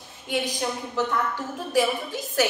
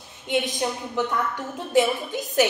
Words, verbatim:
E eles tinham que botar tudo dentro dos seis.